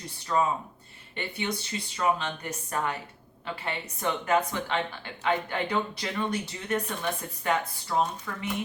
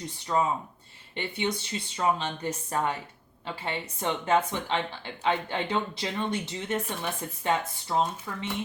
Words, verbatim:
too strong. It feels too strong on this side. Okay, so that's what I, I, I don't generally do this unless it's that strong for me.